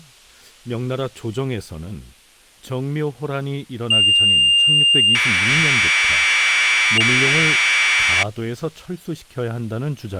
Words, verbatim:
명나라 조정에서는 정묘호란이 일어나기 전인 천육백이십육 년부터 모밀룡을 가도에서 철수시켜야 한다는 주장을